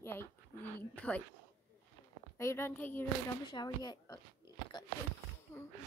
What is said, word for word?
Yeah, but are you done taking your double shower yet? Okay, got